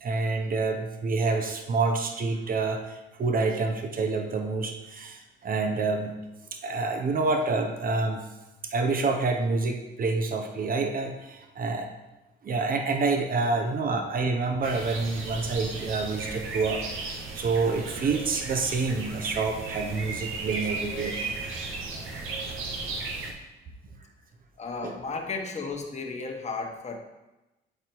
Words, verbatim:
and uh, we have small street uh, food items which I love the most. And um, uh, you know what? Uh, um, every shop had music playing softly. I, I uh, yeah, and, and I uh, you know I remember when once I uh, visited Goa, so it feels the same. The shop had music playing everywhere. Uh, market shows the real heart for